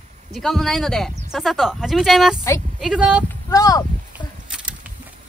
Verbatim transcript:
時間もないのでさっさと始めちゃいます。はい、行くぞ。